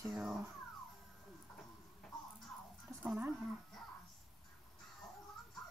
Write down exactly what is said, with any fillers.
to, what's going on here?